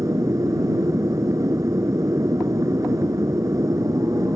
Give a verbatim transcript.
(no speech)